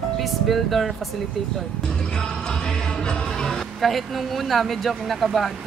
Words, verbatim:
Peace builder, facilitator. Kahit nung una, medyo nakabahan.